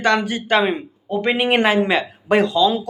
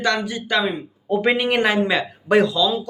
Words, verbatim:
তানজিদ তামিম ওপেনিংয়ে নামবে ভাই। হংকং